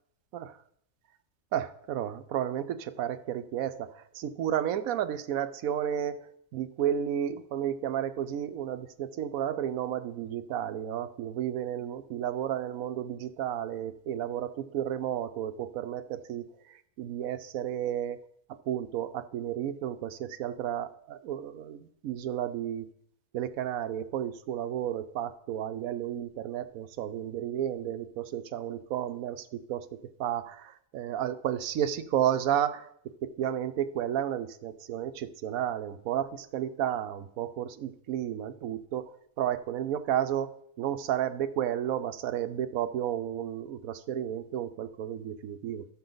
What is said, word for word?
Ah, eh, però probabilmente c'è parecchia richiesta. Sicuramente è una destinazione di quelli, fammi chiamare così, una destinazione importante per i nomadi digitali, no? Chi vive nel, chi lavora nel mondo digitale e lavora tutto in remoto e può permettersi di essere appunto a Tenerife o in qualsiasi altra uh, isola di, delle Canarie, e poi il suo lavoro è fatto a livello internet, non so, vende e rivende, piuttosto che c'ha un e-commerce, piuttosto che fa eh, qualsiasi cosa, effettivamente quella è una destinazione eccezionale, un po' la fiscalità, un po' forse il clima, il tutto, però ecco, nel mio caso non sarebbe quello, ma sarebbe proprio un, un trasferimento o un qualcosa di definitivo.